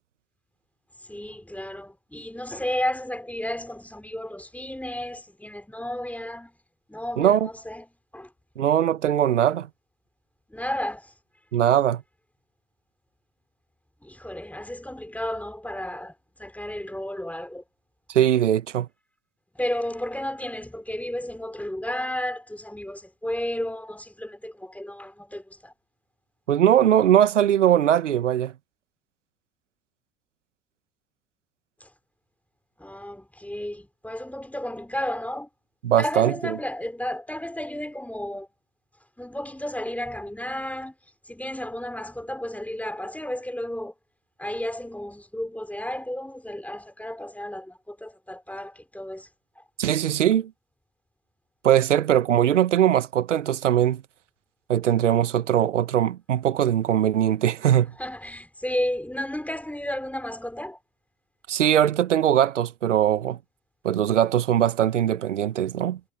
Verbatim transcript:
Sí, claro. Y no sé, haces actividades con tus amigos los fines, si tienes novia, novio, no No, sé. no, no tengo nada, Nada. nada. Híjole, así es complicado, ¿no? Para sacar el rol o algo. Sí, de hecho. Pero ¿por qué no tienes? Porque vives en otro lugar, tus amigos se fueron, o simplemente como que no, no te gusta. Pues no, no, no ha salido nadie, vaya. Ah, ok. Pues un poquito complicado, ¿no? Tal vez esta, Bastante. pla- eh, ta- tal vez te ayude como un poquito salir a caminar. Si tienes alguna mascota, pues salirla a pasear. Ves que luego ahí hacen como sus grupos de, ay, pues vamos a, sal- a sacar a pasear a las mascotas a tal parque y todo eso. Sí, sí, sí, puede ser, pero como yo no tengo mascota, entonces también ahí tendríamos otro, otro, un poco de inconveniente. Sí, ¿no, ¿nunca has tenido alguna mascota? Sí, ahorita tengo gatos, pero pues los gatos son bastante independientes, ¿no?